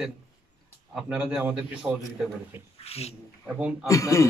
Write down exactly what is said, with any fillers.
আপনারা যে আমাদেরকে সহযোগিতা করেছেন এবং আপনাদের